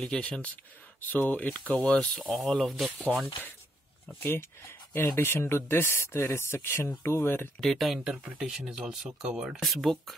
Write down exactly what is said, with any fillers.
applications, so it covers all of the quant. Okay, in addition to this, there is section two where data interpretation is also covered. This book